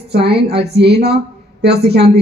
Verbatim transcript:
sein als jener, der sich an die